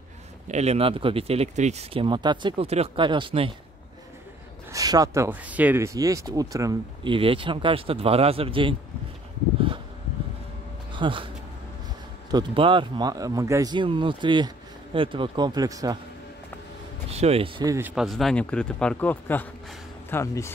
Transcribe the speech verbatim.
Или надо купить электрический мотоцикл трехколесный. Шаттл сервис есть утром и вечером, кажется, два раза в день. Тут бар, магазин внутри этого комплекса. Все есть. Видишь, под зданием крытая парковка. Там